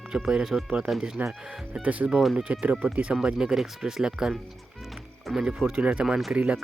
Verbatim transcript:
पहिल्यासोबत पळताना दिसणार. तर तसंच भावांनो छत्रपती संभाजीनगर एक्सप्रेसला काल म्हणजे फॉर्च्युनरच्या मानकरीला